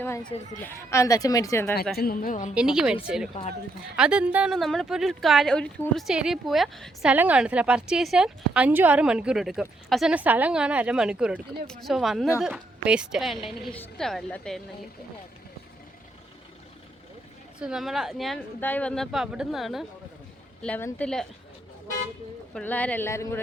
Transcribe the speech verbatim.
അച്ഛൻ മേടിച്ചു എനിക്ക് മേടിച്ചു തരും. അതെന്താണ്, നമ്മളിപ്പോൾ ഒരു കാര്യം ഒരു ടൂറിസ്റ്റ് ഏരിയയിൽ പോയാൽ സ്ഥലം കാണത്തില്ല, പർച്ചേസ് ചെയ്യാൻ അഞ്ചോ ആറ് മണിക്കൂർ എടുക്കും, അവസാനം സ്ഥലം കാണാൻ അരമണിക്കൂർ എടുക്കും. സോ വന്നത് വേസ്റ്റ്. വേണ്ട, എനിക്ക് ഇഷ്ടമല്ല തേൻ. സോ നമ്മൾ ഞാൻ ഇതായി വന്നപ്പോൾ അവിടെ നിന്നാണ് ലെവൻത്തിൽ പിള്ളേരെല്ലാവരും കൂടെ